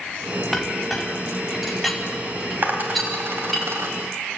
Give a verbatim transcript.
(no speech)